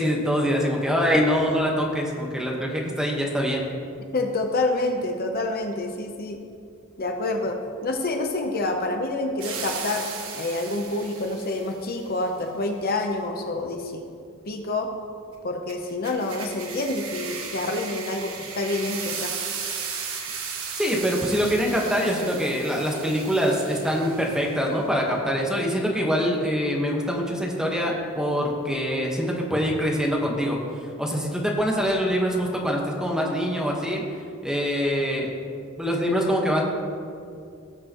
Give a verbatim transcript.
Y todos dirán así como que, ay, no, no la toques, como que la tecnología que está ahí ya está bien. Totalmente, totalmente, sí, sí, de acuerdo. No sé, no sé en qué va, para mí deben querer captar eh, algún público, no sé, más chico, hasta los veinte años o diez y pico, porque si no, no, no se entiende que, que arreglen algo que está bien hecho. Sí, pero pues si lo quieren captar, yo siento que la, las películas están perfectas, ¿no? Para captar eso. Y siento que igual eh, me gusta mucho esa historia porque siento que puede ir creciendo contigo. O sea, si tú te pones a leer los libros justo cuando estés como más niño o así, eh, los libros como que van